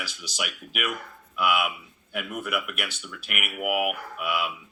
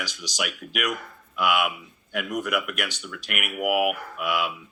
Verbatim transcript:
for the site could do, um, and move it up against the retaining wall. Um,